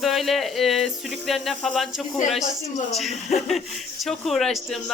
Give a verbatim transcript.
Böyle e, sülüklerine falan çok uğraştım. Çok uğraştığımdan